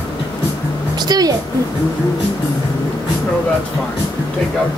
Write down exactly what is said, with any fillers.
Still yet. No, that's fine. Take out